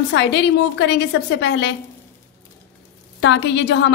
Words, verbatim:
साइडें रिमूव करेंगे सबसे पहले, ताकि ये जो हम